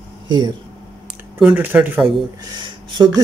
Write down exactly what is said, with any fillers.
here two hundred thirty-five volt. So this